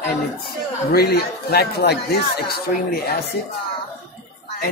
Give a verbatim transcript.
and it's really black like this, extremely acid.